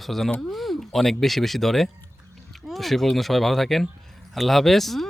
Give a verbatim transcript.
যেন অনেক বেশি বেশি ধরে। তো সেই পর্যন্ত সবাই ভালো থাকেন। আল্লাহ হাফেজ।